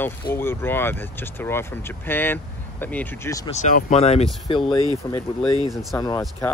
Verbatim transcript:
Four-wheel drive has just arrived from Japan. Let me introduce myself. My name is Phil Lee from Edward Lees and Sunrise Cars.